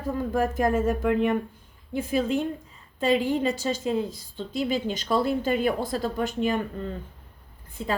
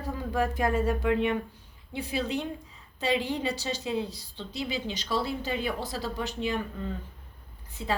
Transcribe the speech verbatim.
Po mund bëhet fjalë edhe për një një fillim të ri në çështjen e studimit, një shkollim të ri ose të bësh një mm, si ta